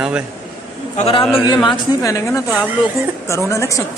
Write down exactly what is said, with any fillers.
अगर आप लोग ये मास्क नहीं पहनेंगे ना तो आप लोगों को कोरोना लग सकता है।